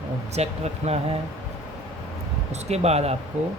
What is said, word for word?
Object रखना है। उसके बाद आपको